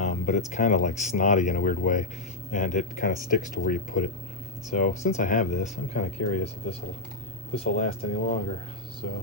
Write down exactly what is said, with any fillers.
um, but it's kind of like snotty in a weird way, and it kind of sticks to where you put it. So since I have this, I'm kind of curious if this will this will last any longer. So